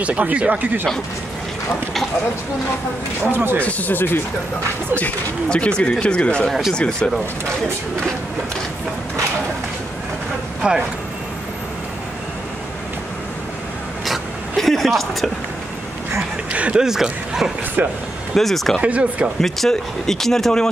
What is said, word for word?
救急車。あ、救急車。足立君の感じ。もしもし。ちょちょちょちょ。ちょ気をつけて気をつけてください。気をつけてください。はい。来た。大丈夫ですか？大丈夫ですか？大丈夫ですか？めっちゃいきなり倒れました。